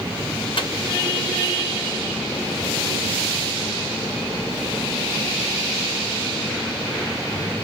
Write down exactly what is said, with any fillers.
(no speech)